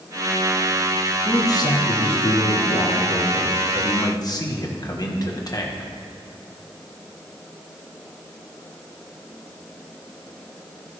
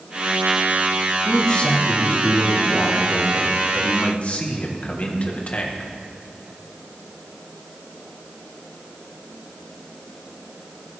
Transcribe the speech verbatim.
Who exactly was doing the job overnight that we might see him come into the tank?